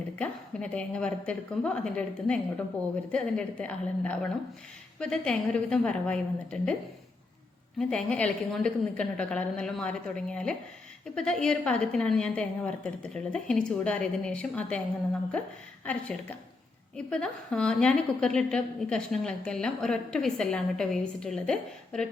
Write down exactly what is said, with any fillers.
എടുക്കുക. പിന്നെ തേങ്ങ വറുത്തെടുക്കുമ്പോൾ അതിൻ്റെ അടുത്ത് നിന്ന് എങ്ങോട്ടും പോകരുത്, അതിൻ്റെ അടുത്ത് ആളുണ്ടാവണം. ഇപ്പോൾ ഇത് തേങ്ങ ഒരുവിധം വറവായി വന്നിട്ടുണ്ട്. തേങ്ങ ഇളക്കി കൊണ്ട് നിൽക്കണം കേട്ടോ, കളർ നല്ല മാറി തുടങ്ങിയാൽ. ഇപ്പോൾ ഇതാ ഈ ഒരു പാകത്തിനാണ് ഞാൻ തേങ്ങ വറുത്തെടുത്തിട്ടുള്ളത്. ഇനി ചൂടാറിയതിന് ശേഷം ആ തേങ്ങ ഒന്ന് നമുക്ക് അരച്ചെടുക്കാം. ഇപ്പോൾ ഇതാ ഞാൻ കുക്കറിലിട്ട് ഈ കഷ്ണങ്ങളൊക്കെ എല്ലാം ഒരൊറ്റ വിസലിലാണ് കേട്ടോ വേവിച്ചിട്ടുള്ളത്. ഒരു